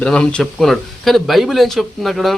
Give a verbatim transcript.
మనం చెప్పుకున్నాడు. కానీ బైబిల్ ఏం చెప్తుంది అక్కడ?